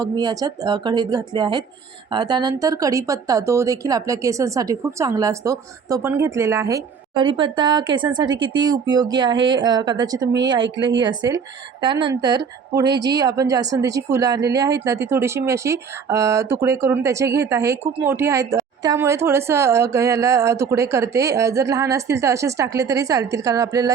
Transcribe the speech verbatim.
मग मी याच्यात कढईत घातले आहेत. त्यानंतर कढीपत्ता, तो देखील आपल्या केसांसाठी खूप चांगला असतो, तो पण घेतलेला आहे. कढीपत्ता केसांसाठी किती उपयोगी आहे कदाचित तुम्ही ऐकलंही असेल. त्यानंतर पुढे जी आपण जास्वंदीची फुलं आणलेली आहेत ना, ती थोडीशी मी अशी तुकडे करून त्याचे घेत आहे. खूप मोठी आहेत त्यामुळे थोडंसं याला तुकडे करते. जर लहान असतील तर असेच टाकले तरी चालतील, कारण आपल्याला